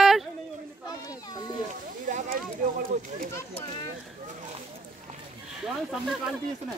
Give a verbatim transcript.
सामने काल दी इसने